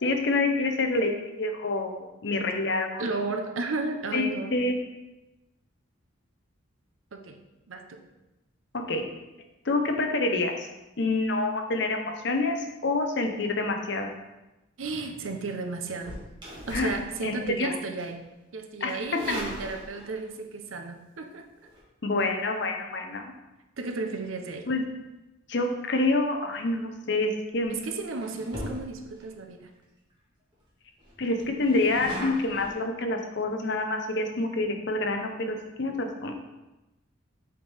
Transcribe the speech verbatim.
Sí, es que nadie quiere ser el hijo, mi reinado. Lord. Sí, oh, sí. Ok, vas tú. Ok. ¿Tú qué preferirías? ¿No tener emociones o sentir demasiado? Sentir demasiado. O sea, siento que ya estoy ahí. Ya estoy ahí y mi terapeuta dice que es sano. Bueno, bueno, bueno. ¿Tú qué preferirías de ahí? Pues yo creo, ay, no sé, es que, Es que sin emociones, ¿cómo disfrutas la vida? pero es que tendría como que más lógica las cosas, nada más irías como que directo al grano, pero sí tienes razón.